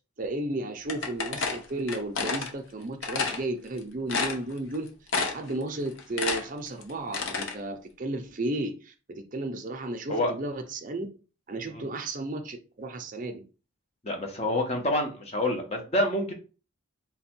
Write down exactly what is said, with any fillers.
فاني اشوف ان استون فيلا والباريس ده كان ماتش رايح جاي ثلاث جون جون جون جون لحد ما وصلت خمسة أربعة. انت بتتكلم في ايه؟ بتتكلم بصراحه انا شفت هو لو هتسالني انا شفته احسن ماتش بصراحه السنه دي. لا بس هو كان طبعا مش هقول لك، بس ده ممكن